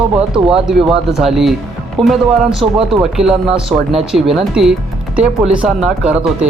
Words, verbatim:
सोबत वादविवाद झाली. उमेदवारांसोबत वकिलांना सोडण्याची विनंती ते पोलिसांना करत होते.